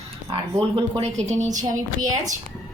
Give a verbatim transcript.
আর গোল গোল করে কেটে নিয়েছি আমি পেঁয়াজ।